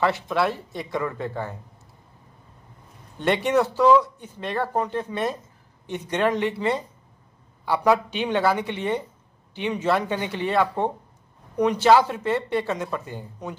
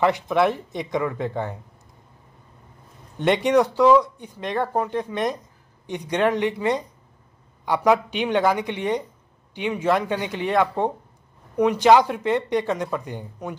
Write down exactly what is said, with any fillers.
First prize एक करोड़ रुपए का है। लेकिन दोस्तों इस मेगा कॉन्टेस्ट में, इस ग्रैंड लीग में अपना टीम लगाने के लिए, टीम ज्वाइन करने के लिए आपको उनचास रुपये पे करने पड़ते हैं।